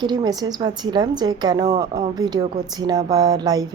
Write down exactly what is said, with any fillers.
আজকেরই message পাচ্ছিলাম যে কেন ভিডিও করছি না বা লাইভ